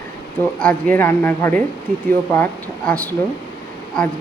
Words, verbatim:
তো আজকে রান্নাঘরে তৃতীয় পার্ট আসলো। আজ